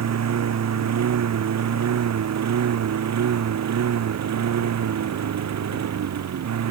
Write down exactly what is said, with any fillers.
(no speech)